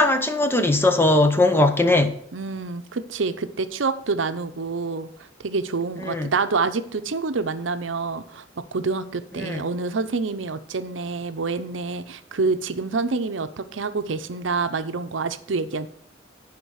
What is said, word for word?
할 친구들이 있어서 좋은 것 같긴 해. 음, 그치. 그때 추억도 나누고 되게 좋은 것 같아. 음, 나도 아직도 친구들 만나면 막 고등학교 때 음, 어느 선생님이 어쨌네, 뭐 했네, 그 지금 선생님이 어떻게 하고 계신다, 막 이런 거 아직도 얘기한